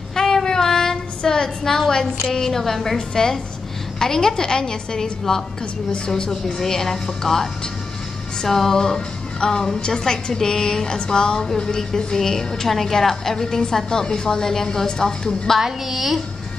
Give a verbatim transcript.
Hi everyone! So it's now Wednesday, November fifth. I didn't get to end yesterday's vlog because we were so so busy and I forgot. So um, just like today as well, we're really busy. We're trying to get up everything settled before Lillian goes off to Bali.